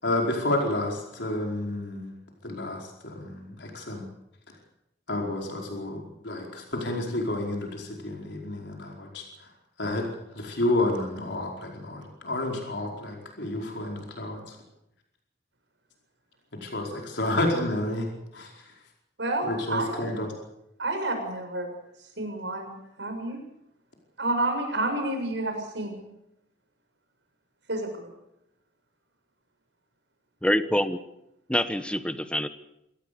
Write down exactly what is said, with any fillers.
uh, before the last um, the last um, exam, I was also like spontaneously going into the city in the evening, and I watched. I had the view on an orb, like an orange orb, like a U F O in the clouds, which was extraordinary. Well, which was I, kind of. I have never seen one. Have you? Oh, how many? How many of you have seen physical? Very cool. Nothing super definitive.